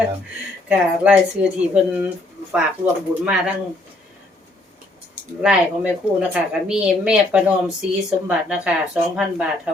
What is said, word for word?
ค่ะรายชื่อที่เพิ่นฝากร่วมบุญมาทั้งรายของแม่ครูนะคะก็มีแม่ประนอมศรีสมบัตินะคะ สองพัน บาท